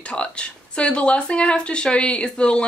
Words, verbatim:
touch. So the last thing I have to show you is the